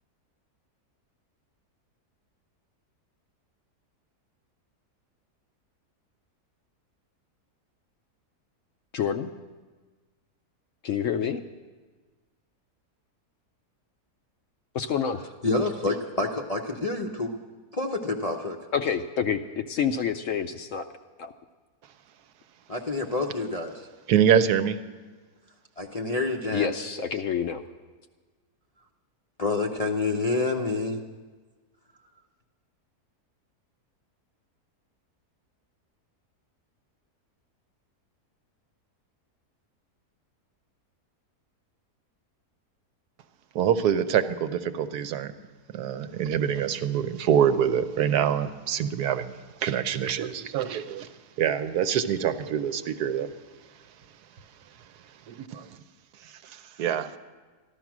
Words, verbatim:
Jordan, can you hear me? What's going on? Yeah, like I can, I can hear you too perfectly, Patrick. Okay, okay. It seems like it's James. It's not. I can hear both of you guys. Can you guys hear me? I can hear you, James. Yes, I can hear you now. Brother, can you hear me? Well, hopefully the technical difficulties aren't uh, inhibiting us from moving forward with it. Right now, I seem to be having connection issues. Yeah, that's just me talking through the speaker, though. Yeah.